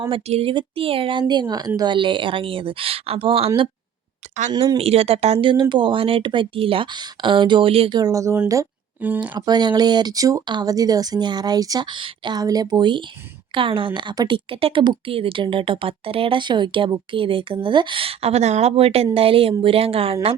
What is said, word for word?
മറ്റേ ഇരുപത്തി ഏഴാം തീയതി എന്തോ അല്ലേ ഇറങ്ങിയത്. അപ്പോൾ അന്ന് അന്നും ഇരുപത്തെട്ടാം തീയതി ഒന്നും പോകാനായിട്ട് പറ്റിയില്ല, ജോലിയൊക്കെ ഉള്ളതുകൊണ്ട്. അപ്പോൾ ഞങ്ങൾ വിചാരിച്ചു അവധി ദിവസം ഞായറാഴ്ച രാവിലെ പോയി കാണാമെന്ന്. അപ്പോൾ ടിക്കറ്റൊക്കെ ബുക്ക് ചെയ്തിട്ടുണ്ട് കേട്ടോ. പത്തരയുടെ ഷോയ്ക്കാണ് ബുക്ക് ചെയ്തേക്കുന്നത്. അപ്പോൾ നാളെ പോയിട്ട് എന്തായാലും എമ്പുരാൻ കാണണം.